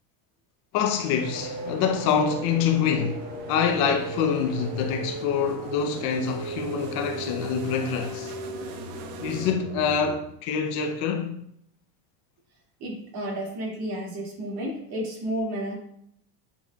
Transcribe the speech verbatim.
Past lives, that sounds intriguing. I like films that explore those kinds of human connection and regrets. Is it a tearjerker? It uh, definitely has its moment. It's more mel-